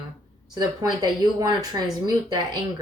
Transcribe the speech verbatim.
to the point that you want to transmute that anger.